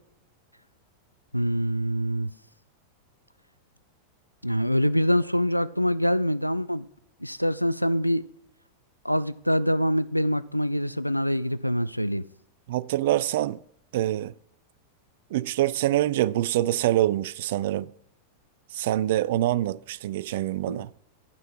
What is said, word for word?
Hmm, yani öyle birden sorunca aklıma gelmedi ama istersen sen bir azıcık daha devam et. Benim aklıma gelirse ben araya girip hemen söyleyeyim. Hatırlarsan e, üç dört sene önce Bursa'da sel olmuştu sanırım. Sen de onu anlatmıştın geçen gün bana.